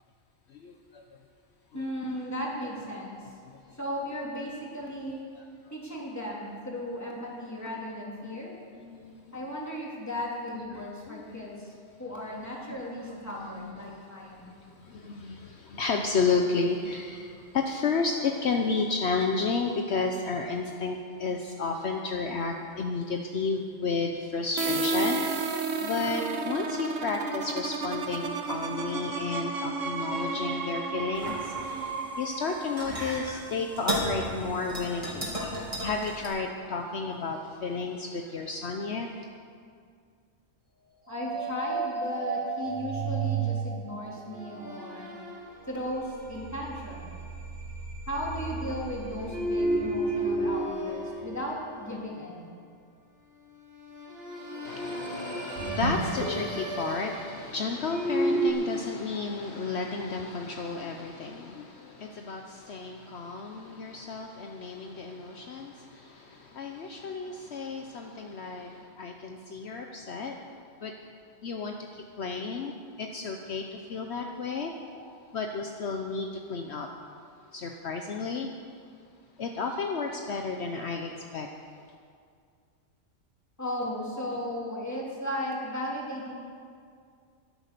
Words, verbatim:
Mm, that makes sense. So you're basically teaching them through empathy rather than fear. I wonder if that really works for kids who are naturally stubborn like mine. Absolutely. At first, it can be challenging because our instinct is often to react immediately with frustration. But once you practice responding calmly and acknowledging their feelings, you start to notice they cooperate more willingly. Have you tried talking about feelings with your son yet? I've tried, but he usually just ignores me or throws a tantrum. How do you deal with those big emotional outbursts without giving in? That's the tricky part. Gentle parenting doesn't mean letting them control everything. It's about staying calm yourself and naming the emotions. I usually say something like, I can see you're upset, but you want to keep playing. It's okay to feel that way, but you still need to clean up. Surprisingly, it often works better than I expect. Oh, so it's like validating